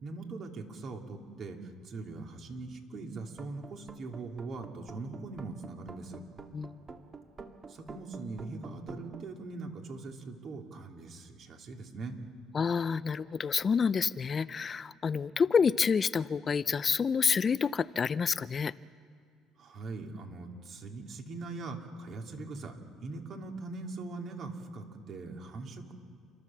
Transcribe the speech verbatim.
根元だけ草を取って通路や端に低い雑草を残すという方法は土壌の保護にもつながるんです。うん、作物に日が当たる程度になんか調整すると管理しやすいですね。ああ、なるほど、そうなんですね。あの、特に注意した方がいい雑草の種類とかってありますかね？はい、あのスギスギナやカヤツリグサ、イネ科の多年草は根が深くて繁殖